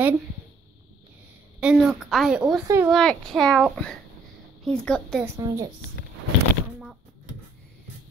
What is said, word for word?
And look, I also like how he's got this. Let me just